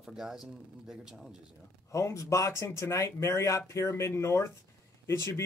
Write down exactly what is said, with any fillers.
for guys in, in bigger challenges, you know. Holmes boxing tonight, Marriott Pyramid North. It should be